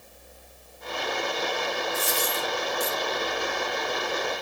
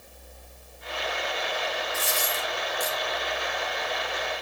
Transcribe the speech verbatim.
(no speech)